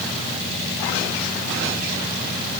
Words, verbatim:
(no speech)